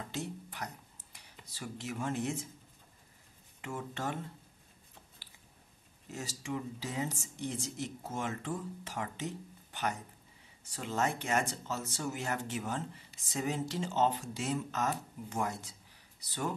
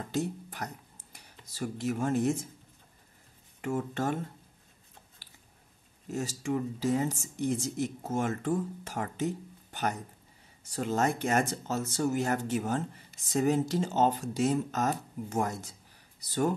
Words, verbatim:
thirty-five. So given is total students is equal to thirty-five. So like as also we have given seventeen of them are boys. So